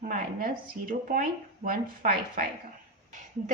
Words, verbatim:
Minus zero point one five आएगा।